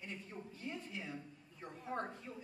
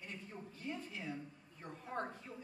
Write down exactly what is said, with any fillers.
And if you'll give him your heart, he'll